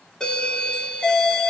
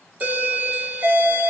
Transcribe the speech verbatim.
(no speech)